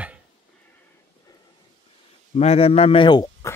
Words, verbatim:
Mä en mä mehukka.